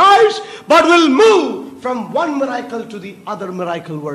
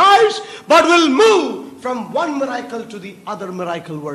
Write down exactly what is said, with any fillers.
but will move from one miracle to the other miracle world.